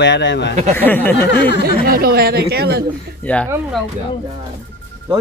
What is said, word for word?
que đây mà. Cái que đây kéo lên. Dạ.